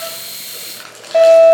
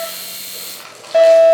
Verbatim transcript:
(no speech)